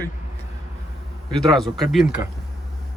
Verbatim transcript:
Відразу кабінка.